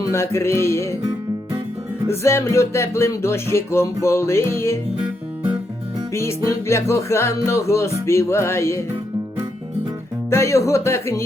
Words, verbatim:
накриє, землю теплим дощиком полиє, пісню для коханого співає, та його так ні.